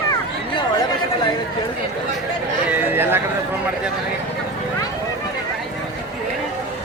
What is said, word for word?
ಎಲ್ಲ ಕಡೆ ಫೋನ್ ಮಾಡ್ತೀಯ ನನಗೆ.